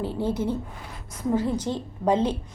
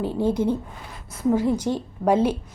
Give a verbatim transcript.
నీటిని స్పృశించి బల్లి